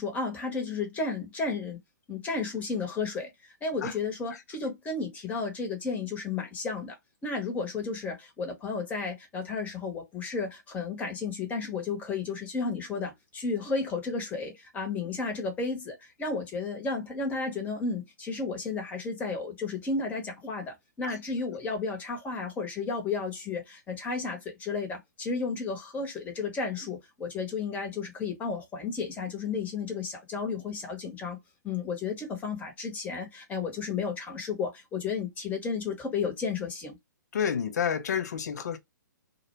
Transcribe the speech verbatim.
说啊，他这就是战战战术性的喝水。哎，我就觉得说这就跟你提到的这个建议就是蛮像的。那如果说就是我的朋友在聊天的时候我不是很感兴趣，但是我就可以就是就像你说的去喝一口这个水啊，抿一下这个杯子，让我觉得让他让大家觉得嗯，其实我现在还是在有就是听大家讲话的。那至于我要不要插话呀，或者是要不要去呃插一下嘴之类的，其实用这个喝水的这个战术，我觉得就应该就是可以帮我缓解一下就是内心的这个小焦虑或小紧张。嗯，我觉得这个方法之前哎我就是没有尝试过，我觉得你提的真的就是特别有建设性。对，你在战术性喝